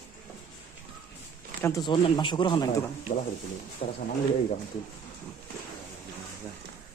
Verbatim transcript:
Kan tuh soalnya masuk kurang kan itu kan. Balas dari sini. Cara sana lihat ikan itu.